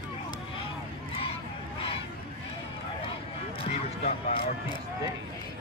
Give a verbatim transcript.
Peter stopped by Ortiz Day.